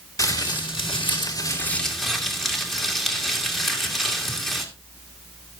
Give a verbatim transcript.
(no speech)